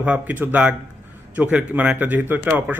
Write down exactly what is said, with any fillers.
ভাব কিছু দাগ চোখের মানে একটা যেহেতু একটা অপারেশন